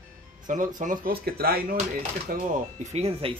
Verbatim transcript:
Son los, son los juegos que trae, ¿no? Este juego, y fíjense, ahí